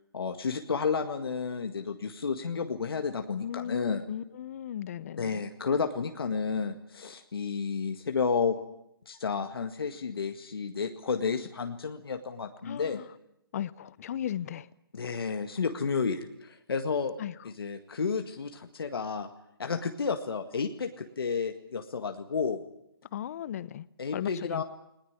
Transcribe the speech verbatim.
어 주식도 하려면은 이제 또 뉴스도 챙겨 보고 해야 되다 음 보니까는 음 네네네. 네 그러다 보니까는 이 새벽 진짜 한 세 시 네 시 네 거의 네 시 반쯤이었던 것 같은데 아이고 평일인데. 네 심지어 금요일. 그래서 아이고. 이제 그 주 자체가 약간 그때였어요. 에이팩 그때였어 가지고 아 네네. 얼마 에이팩이랑 전이요?